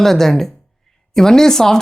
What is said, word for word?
లేదండి. ఇవన్నీ సాఫ్ట్